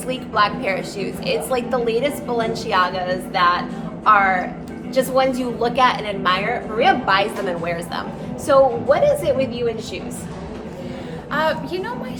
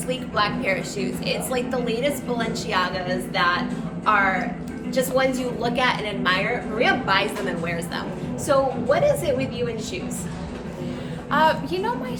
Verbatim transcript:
sleek black pair of shoes. It's like the latest Balenciagas that are just ones you look at and admire. Maria buys them and wears them. So what is it with you in shoes? Uh, you know, my